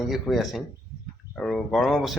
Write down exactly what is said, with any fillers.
এনেকৈ শুই আছে আৰু গৰম অৱশ্যে